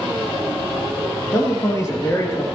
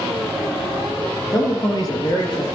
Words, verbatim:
Double ponies are very fun.